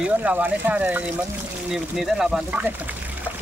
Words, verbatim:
Iwan lawannya saya dari ini ini lawan tuh deh.